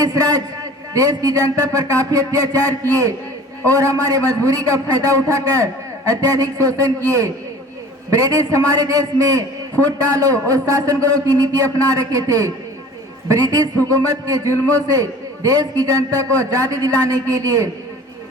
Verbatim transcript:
इस राज देश की जनता पर काफी अत्याचार किए और हमारे मजबूरी का फायदा उठाकर अत्यधिक शोषण किए। ब्रिटिश हमारे देश में फूट डालो और शासन करो की नीति अपना रखे थे। ब्रिटिश हुकूमत के जुल्मों से देश की जनता को आजादी दिलाने के लिए